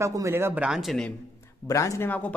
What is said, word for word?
आपको मिलेगा branch name. Branch name आपको